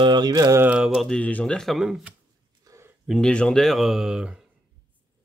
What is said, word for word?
Arriver à avoir des légendaires quand même. Une légendaire... Euh...